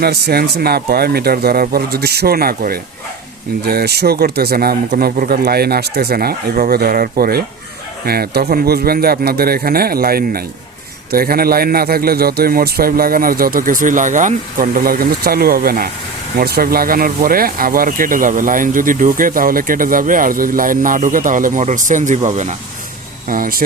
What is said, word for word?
আপনার সেন্স না পায় মিটার ধরার পর যদি শো না করে, যে শো করতেছে না, কোনো প্রকার লাইন আসতেছে না এভাবে ধরার পরে, হ্যাঁ তখন বুঝবেন যে আপনাদের এখানে লাইন নাই। তো এখানে লাইন না থাকলে যতই মোটরস পাইপ লাগান আর যত কিছুই লাগান কন্ট্রোলার কিন্তু চালু হবে না। মোটরস পাইপ লাগানোর পরে আবার কেটে যাবে, লাইন যদি ঢুকে তাহলে কেটে যাবে, আর যদি লাইন না ঢুকে তাহলে মোটর চেঞ্জই পাবে না।